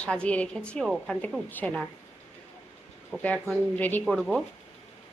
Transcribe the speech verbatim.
সাজিয়ে রেখেছি, ও ওখান থেকে উঠছে না। ওকে এখন রেডি করব।